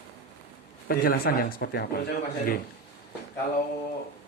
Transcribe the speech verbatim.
Penjelasan yang seperti apa? Oke. Kalau